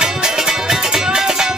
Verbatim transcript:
(no speech)